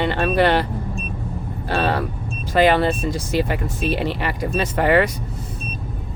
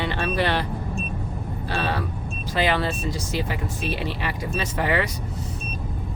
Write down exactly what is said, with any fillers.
And I'm gonna um, play on this and just see if I can see any active misfires.